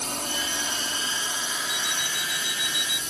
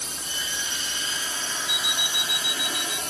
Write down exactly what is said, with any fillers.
(no speech)